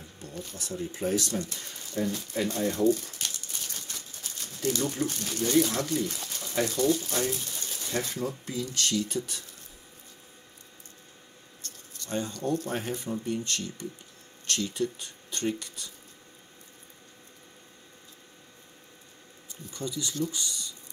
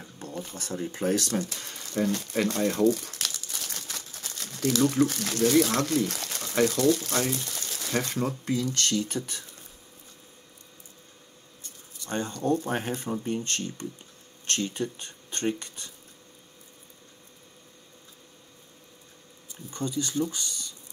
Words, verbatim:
bought as a replacement, and and I hope they look look very ugly. I hope I have not been cheated. I hope I have not been cheated, cheated, tricked, because this looks